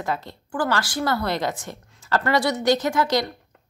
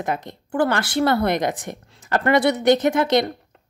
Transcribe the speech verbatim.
তাকে, পুরো মাসিমা হয়ে গেছে। আপনারা যদি দেখে থাকেন